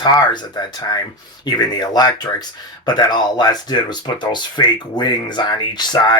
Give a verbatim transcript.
guitars at that time, even the electrics. But then all Les did was put those fake wings on each side.